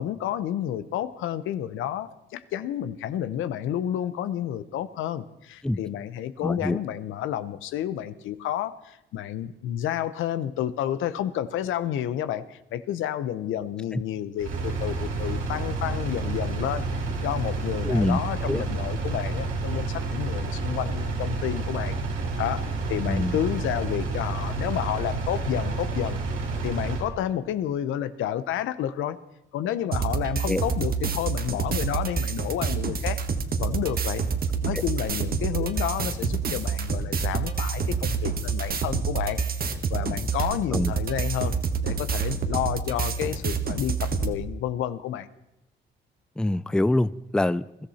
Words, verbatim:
Vẫn có những người tốt hơn cái người đó, chắc chắn mình khẳng định với bạn luôn luôn có những người tốt hơn. Ừm, Thì bạn hãy cố có chứ. gắng bạn mở lòng một xíu, bạn chịu khó, bạn giao thêm từ từ thôi, không cần phải giao nhiều nha bạn. Bạn cứ giao dần dần, nhiều nhiều việc, từ từ, từ từ, tăng tăng dần dần lên cho một người nào Ừm, đó trong hiểu. lịch đội của bạn á, trong danh sách những người xung quanh trong team của bạn. Đó, thì bạn Ừm. cứ giao việc cho họ, nếu mà họ làm tốt dần, tốt dần thì bạn có thêm một cái người, gọi là, trợ tá đắc lực rồi. Còn nếu như mà họ làm không Hiểu. tốt được thì thôi bạn bỏ người đó đi, bạn đổ qua một người khác, vẫn được vậy. Nói chung là những cái hướng đó nó sẽ giúp cho bạn, gọi là, giảm tải cái công việc lên bản thân của bạn và bạn có nhiều Ừm. thời gian hơn để có thể lo cho cái sự mà đi tập luyện vân vân của bạn. Ừm, hiểu luôn, là